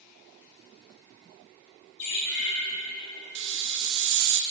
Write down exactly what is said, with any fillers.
(no speech)